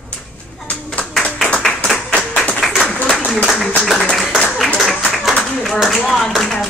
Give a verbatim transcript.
Or a vlog, we have